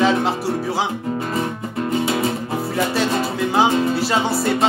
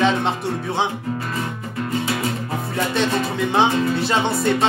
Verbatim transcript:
Là, le marteau, le burin. Enfoui la tête entre mes mains et j'avançais pas.